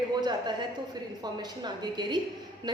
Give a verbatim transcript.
हो जाता है तो फिर इंफॉर्मेशन आगे कैरी नहीं